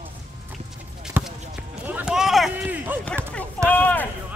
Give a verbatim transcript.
Far! Far!